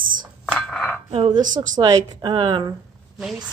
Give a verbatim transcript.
Oh, this looks like um, maybe